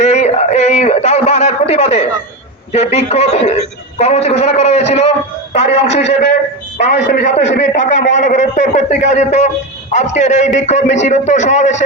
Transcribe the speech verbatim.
এই এই তালবাহানার প্রতিবাদে যে বিক্ষোভ কর্মসূচি ঘোষণা করা হয়েছিল তারই অংশ হিসেবে বাংলাদেশ ছাত্র শিবির ঢাকা মহানগর উত্তর কর্তৃক আয়োজিত আজকের এই বিক্ষোভ মিছিল উত্তর সমাবেশে